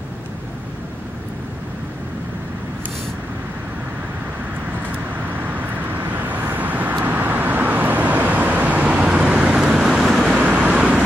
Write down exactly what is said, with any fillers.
(no speech)